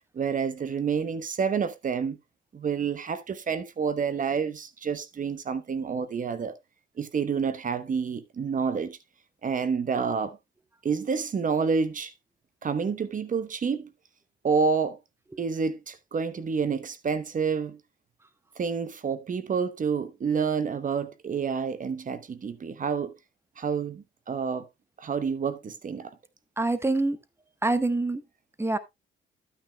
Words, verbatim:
whereas the remaining seven of them will have to fend for their lives just doing something or the other if they do not have the knowledge. And uh, is this knowledge coming to people cheap, or is it going to be an expensive thing for people to learn about A I and ChatGPT? How how uh, how do you work this thing out? I think, I think, yeah.